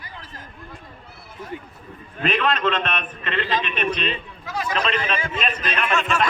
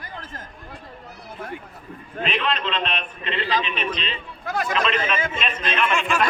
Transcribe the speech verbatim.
वेगवान गोलंदाज करवीर क्रिकेट टीमची कबड्डी संघात तितक्याच वेगामध्ये